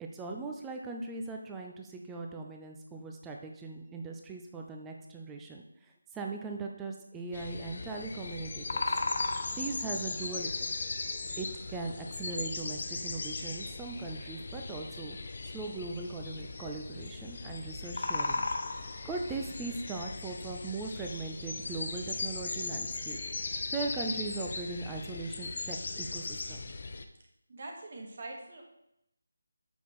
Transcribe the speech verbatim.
It's almost like countries are trying to secure dominance over strategic in- industries for the next generation semiconductors, A I, and telecommunicators. This has a dual effect. It can accelerate domestic innovation in some countries but also slow global collabor- collaboration and research sharing. Could this be start for a more fragmented global technology landscape where countries operate in isolation tech ecosystem? That's an insightful